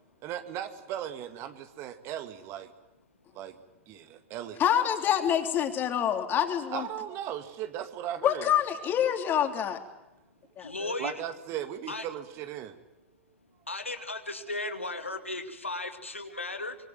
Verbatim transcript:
And that, not spelling it, I'm just saying Ellie, like, like, yeah, Ellie. How does that make sense at all? I just want. I don't know. Shit, that's what I heard. What kind of ears y'all got? Lloyd, like I said, we be I, filling shit in. I didn't understand why her being five two mattered.